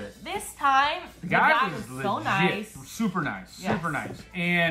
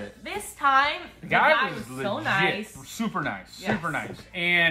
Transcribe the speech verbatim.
This time, the guy, the guy was, was so nice. Super nice, yes. super nice. And